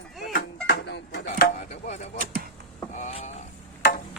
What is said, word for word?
Padang, padang, padang. Ah, tabo, tabo. Ah,